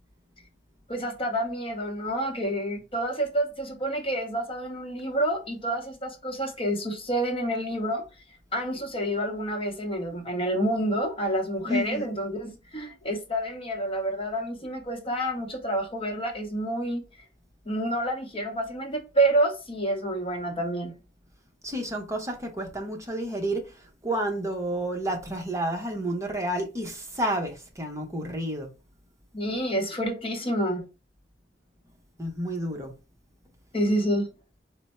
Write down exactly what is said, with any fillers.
Pues hasta da miedo, ¿no? Que todas estas, se supone que es basado en un libro y todas estas cosas que suceden en el libro han sucedido alguna vez en el, en el mundo a las mujeres, Ujú. entonces está de miedo, la verdad. A mí sí me cuesta mucho trabajo verla, es muy, no la digiero fácilmente, pero sí es muy buena también. Sí, son cosas que cuesta mucho digerir cuando la trasladas al mundo real y sabes que han ocurrido. Y es fuertísimo. Es muy duro. Sí, sí, sí.